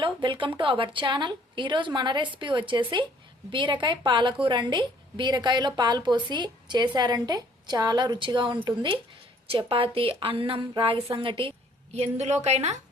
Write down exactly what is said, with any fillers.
Hello welcome to our channel. ఈరోజు మన recipe వచ్చేసి బీరకాయ పాలకూర అండి. బీరకాయలో పాలు పోసి చేశారంటే చాలా రుచిగా ఉంటుంది. చపాతీ, అన్నం, రాగి సంగటి ఎందులోకైనా